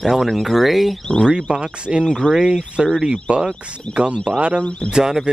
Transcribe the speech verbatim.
That one in gray. Reeboks in gray, thirty bucks. Gum bottom. Donovan